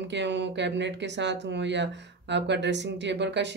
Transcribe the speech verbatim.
के हों, कैबिनेट के साथ हों, या आपका ड्रेसिंग टेबल का